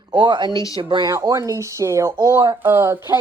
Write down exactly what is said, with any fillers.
or Anisha Brown or Nichelle or uh Kay